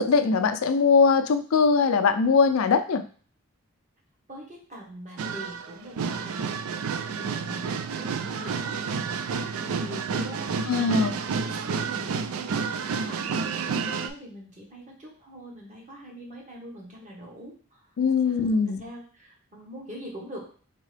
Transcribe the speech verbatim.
định là bạn sẽ mua chung cư hay là bạn mua nhà đất nhỉ? Với cái tầm mà tiền của mình thì Ừm. á thì mình chỉ vay có chút thôi, mình vay có hai mươi mấy, ba mươi phần trăm là đủ. Thành Ừm. ra, ờ, mua kiểu gì cũng được.